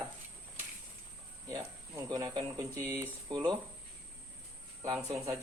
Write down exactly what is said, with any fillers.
Ya, menggunakan kunci sepuluh langsung saja